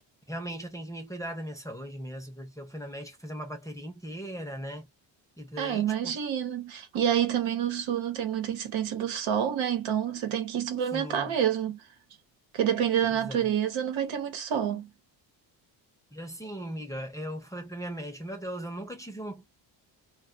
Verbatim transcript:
Realmente eu tenho que me cuidar da minha saúde mesmo, porque eu fui na médica fazer uma bateria inteira, né? E É, daí, tipo, imagina. E aí também no sul não tem muita incidência do sol, né? Então você tem que suplementar sim, mesmo. Porque dependendo da exato. natureza, não vai ter muito sol. E assim, amiga, eu falei pra minha médica, meu Deus, eu nunca tive um